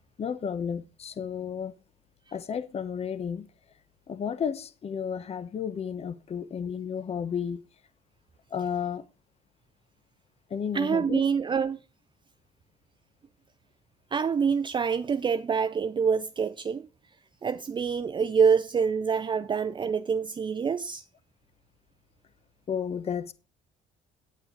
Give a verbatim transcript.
No problem. So, aside from reading, what else you have you been up to? Any new hobby? Uh, any I new have hobbies? been uh, I have been trying to get back into a sketching. It's been a year since I have done anything serious. Oh, that's